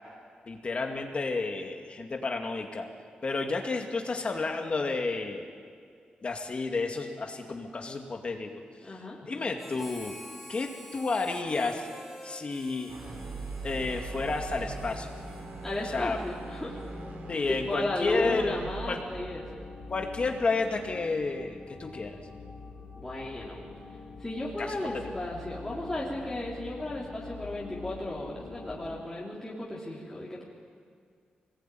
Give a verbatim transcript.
literalmente gente paranoica. Pero ya que tú estás hablando de, de así, de esos, así como casos hipotéticos, Ajá. dime tú, ¿qué tú harías si eh, fueras al espacio? Al O sea, espacio. sí, en Tipo la cualquier, luna, cual- Marte y eso. cualquier planeta que, que tú quieras. Bueno, si yo fuera Caso al hipotético. espacio, vamos a decir que si yo fuera al espacio por veinticuatro horas, ¿verdad? Para poner un tiempo específico, de que